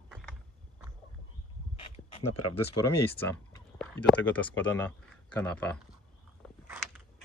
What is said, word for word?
naprawdę sporo miejsca. I do tego ta składana kanapa.